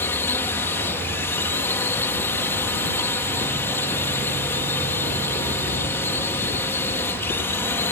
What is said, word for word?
(no speech)